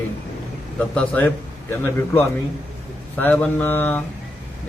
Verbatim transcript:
दत्तासाहेब यांना भेटलो आम्ही. साहेबांना